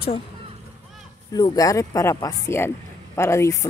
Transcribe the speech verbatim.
Lugares para pasear, para disfrutar.